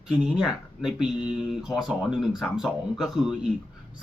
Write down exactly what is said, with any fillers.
ทีนี้เนี่ยในปีคศหนึ่งหนึ่งสามสองก็คืออีก